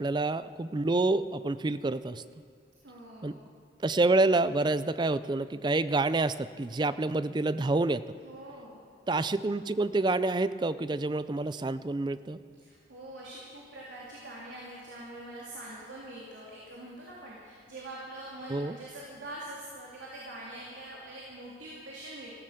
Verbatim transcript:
आपल्याला खूप लो आपण फील करत असतो. पण हो. तशा वेळेला बऱ्याचदा काय होतं ना, की काही गाणे असतात, की जे आपल्या मदतीला धावून येतात. हो. तर असे तुमचे कोणते गाणे आहेत का हो, की ज्याच्यामुळे तुम्हाला सांत्वन मिळतं? हो, अशी खूप प्रकारची गाणी आहेत, ज्यामुळे मला सांत्वन मिळतं. एक म्हणतो ना आपण, जेव्हा आपलं मन हो. म्हणजे असं उदास असतं, तेव्हा ते गाणी ऐकल्यावर आपल्याला एक मोटिव्हेशन मिळतं.